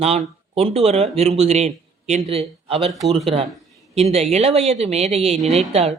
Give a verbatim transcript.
நான் கொண்டு வர விரும்புகிறேன் என்று அவர் கூறுகிறார். இந்த இளவயது மேதையை நினைத்தால்